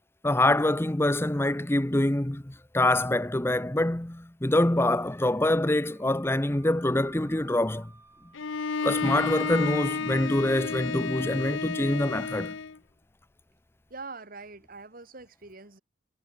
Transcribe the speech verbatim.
A hardworking person might keep doing tasks back to back, but without pa- proper breaks or planning, their productivity drops. A smart worker knows when to rest, when to push, and when to change the method. Yeah, right. I have also experienced.